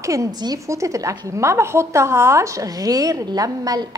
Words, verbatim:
كندي فوطة الأكل ما بحطهاش غير لما